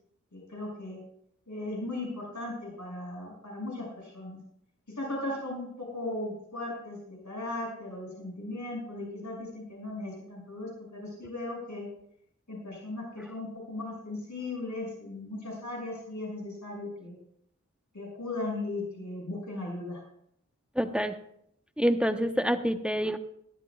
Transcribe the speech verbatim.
que creo que eh, es muy importante para, para muchas personas. Quizás otras son un poco fuertes de carácter o de sentimientos y quizás dicen que no necesitan todo esto, pero sí veo que en personas que son un poco más sensibles, en muchas áreas sí es necesario que, que acudan y que busquen ayuda. Total. Y entonces a ti te digo,